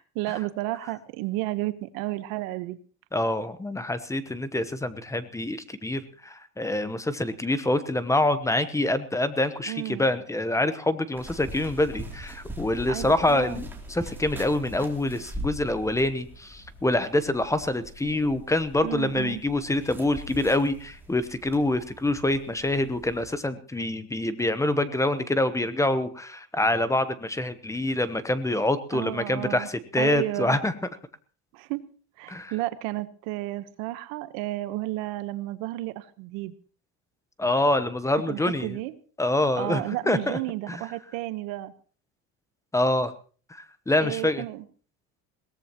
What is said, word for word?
لا بصراحة دي عجبتني قوي الحلقة دي. اه انا حسيت ان انت اساسا بتحبي الكبير، آه، مسلسل الكبير، فقلت لما اقعد معاكي ابدا ابدا انكش فيكي امم. بقى، انت عارف حبك لمسلسل الكبير من بدري. واللي ايوه صراحه طبعا. المسلسل جامد قوي من اول الجزء الاولاني، والاحداث اللي حصلت فيه، وكان برضو لما امم. بيجيبوا سيره ابوه الكبير قوي ويفتكروه ويفتكروا شويه مشاهد، وكانوا اساسا بي بي بيعملوا باك جراوند كده وبيرجعوا على بعض المشاهد ليه لما كان بيعط اه ولما كان بتاع اه ستات و... ايوه. لا كانت آه، بصراحة آه، ولا لما ظهر لي اخ جديد. اه لما ظهر له فاكر الحتة جوني. دي؟ اه اه لا مش جوني، ده واحد تاني بقى. اه لا مش إيه فاكر. كان